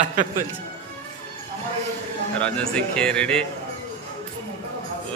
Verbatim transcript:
रंजन सिंह खे रेडी